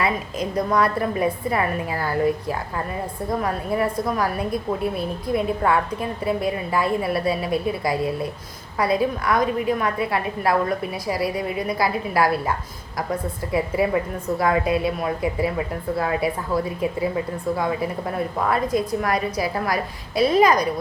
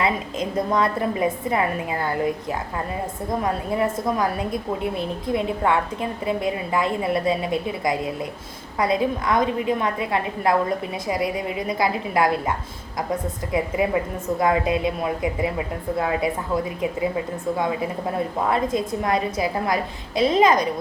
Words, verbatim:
ഞാൻ എന്തുമാത്രം ബ്ലെസ്ഡ് ആണെന്ന് ഞാൻ ആലോചിക്കുക. കാരണം ഒരു അസുഖം വന്ന് ഇങ്ങനെ അസുഖം വന്നെങ്കിൽ കൂടിയും എനിക്ക് വേണ്ടി പ്രാർത്ഥിക്കാൻ ഇത്രയും പേരുണ്ടായി എന്നുള്ളത് തന്നെ വലിയൊരു കാര്യമല്ലേ. പലരും ആ ഒരു വീഡിയോ മാത്രമേ കണ്ടിട്ടുണ്ടാവുള്ളൂ, പിന്നെ ഷെയർ ചെയ്ത വീഡിയോ ഒന്നും കണ്ടിട്ടുണ്ടാവില്ല. അപ്പോൾ സിസ്റ്റർക്ക് എത്രയും പെട്ടെന്ന് സുഖമാവട്ടെ, അല്ലെങ്കിൽ മോൾക്ക് എത്രയും പെട്ടെന്ന് സുഖമാവട്ടെ, സഹോദരിക്ക് എത്രയും പെട്ടെന്ന് സുഖമാവട്ടെ എന്നൊക്കെ പറഞ്ഞാൽ ഒരുപാട് ചേച്ചിമാരും ചേട്ടന്മാരും എല്ലാവരും